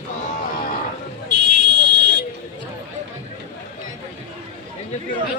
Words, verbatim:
ఏం చెప్పారు